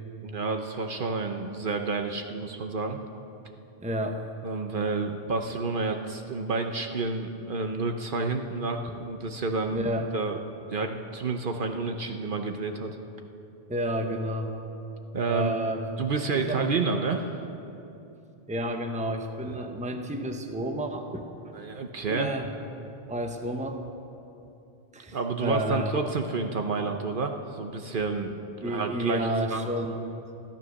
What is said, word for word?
Ja, das war schon ein sehr geiles Spiel, muss man sagen. Ja. Ähm, weil Barcelona jetzt in beiden Spielen ähm, null zwei hinten lag und das ja dann Ja, wieder, ja, zumindest auf ein Unentschieden immer gedreht hat. ja, genau. Ähm, Äh, Du bist ja ich hab, Italiener, ne? ja, genau. Ich bin, mein Team ist Roma, Okay. äh, A S Roma. Aber du warst dann Äh, trotzdem für Inter Mailand, oder? So ein bisschen halt gleiches ja, Land. schon.